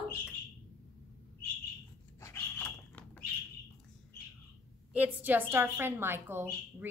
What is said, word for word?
It's just our friend Michael.